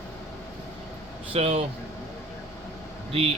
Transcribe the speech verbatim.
So the